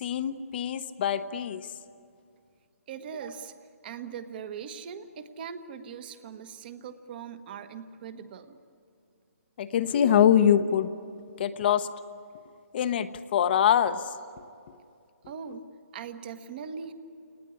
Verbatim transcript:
seen piece by piece. It is, and the variation it can produce from a single prompt are incredible. I can see how you could get lost in it for hours. Oh, I definitely